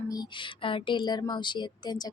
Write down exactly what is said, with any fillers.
मी teller मावशी आहेत त्यांच्या